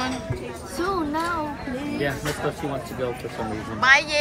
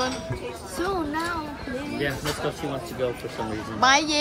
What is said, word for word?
Soon now, please. Yeah, that's what she wants to go for some reason. Bye.